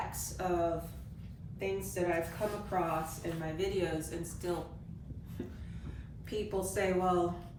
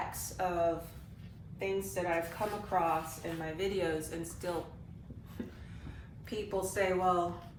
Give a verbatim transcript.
of things that I've come across in my videos, and still people say, well,